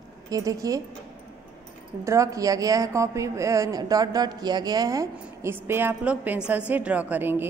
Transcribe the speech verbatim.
ये देखिए ड्रॉ किया गया है, कॉपी डॉट डॉट किया गया है, इस पे आप लोग पेंसिल से ड्रॉ करेंगे।